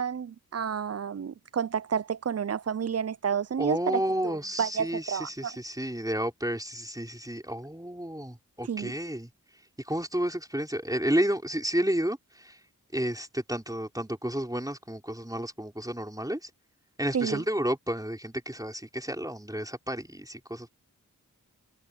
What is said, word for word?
a mm, contactarte con una familia en Estados Unidos para que tú Oh, vayas a sí, sí, sí, trabajar. sí, sí, de au pair, sí, sí, sí, sí, sí. Oh, Sí. okey. ¿Y cómo estuvo esa experiencia? He he leído, sí sí he leído, este, tanto tanto cosas buenas como cosas malas, como cosas normales, en especial Sí. de Europa, de gente que se va así, que sea a Londres, a París y cosas